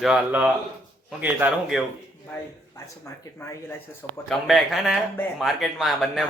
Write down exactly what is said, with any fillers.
જો હાલો શું કે તારું શું કેવું ભાઈ પાછો માર્કેટમાં આવી ગયેલા છે સપોર્ટ કમબેક હે ને માર્કેટમાં બંને